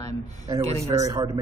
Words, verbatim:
I'm and it was very hard to make